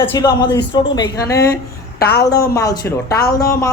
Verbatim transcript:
ছিল আমাদের store room, এখানে টাল দেওয়া মাল ছিল, টাল দেওয়া মাল